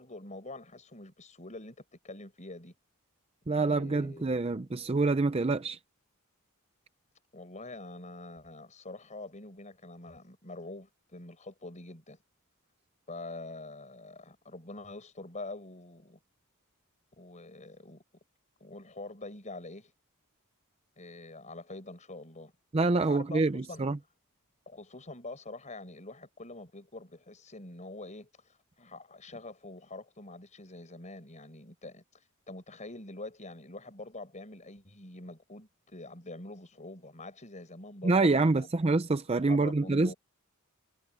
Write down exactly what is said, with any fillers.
برضه الموضوع انا حاسه مش بالسهولة اللي انت بتتكلم فيها دي. لا لا بجد، إيه، بالسهولة دي ما تقلقش. والله انا الصراحة بيني وبينك انا م- مرعوب من الخطوة دي جدا. فربنا يستر بقى و... و... و... والحوار ده يجي على ايه، إيه، على فايدة ان شاء الله. لا لا، انت هو عارف بقى خير خصوصا، الصراحة. خصوصا بقى صراحة يعني الواحد كل ما بيكبر بيحس ان هو ايه، ح- شغفه وحركته ما عادتش زي زمان. يعني انت انت متخيل دلوقتي يعني الواحد برضه عم بيعمل اي مجهود عم بيعمله بصعوبة، ما عادش زي زمان لا برضه يا عم، بس احنا لسه صغيرين صعب برضه، انت الموضوع. لسه